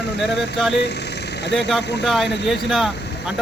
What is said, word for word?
నెరవేర్చాలి. అదే కాకుండా ఆయన చేసిన